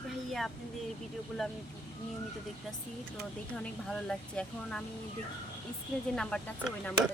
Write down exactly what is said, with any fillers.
ভাইয়া আপনাদের ভিডিওগুলো আমি নিয়মিত দেখতেছি, তো দেখে অনেক ভালো লাগছে। এখন আমি স্ক্রিনে যে নাম্বারটা আছে ওই নাম্বারটা